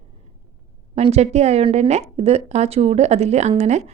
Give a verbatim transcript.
മൺചട്ടി ആയതുകൊണ്ട് തന്നെ ഇത് ആ ചൂട് അതിൽ അങ്ങനെ